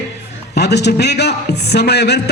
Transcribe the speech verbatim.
ಆದಷ್ಟು ಬೇಗ ಸಮಯ ವ್ಯರ್ಥ